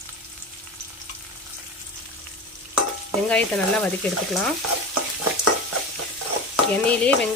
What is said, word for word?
வெங்காயத்தை நல்லா வதக்கி எடுத்துக்கலாம். எண்ணெயிலே வெங்காயம்